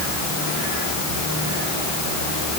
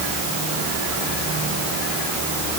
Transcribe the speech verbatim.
(no speech)